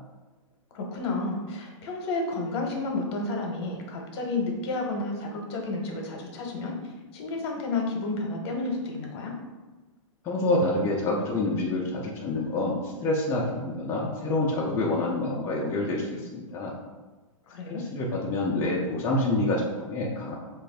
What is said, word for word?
그렇구나. 평소에 건강식만 먹던 사람이 갑자기 느끼하거나 자극적인 음식을 자주 찾으면 심리 상태나 기분 변화 때문일 수도 있는 거야? 평소와 다르게 자극적인 음식을 자주 찾는 건 스트레스나 기분 변화, 새로운 자극을 원하는 마음과 연결될 수 있습니다. 그래. 스트레스를 받으면 뇌의 보상 심리가 작동해 강-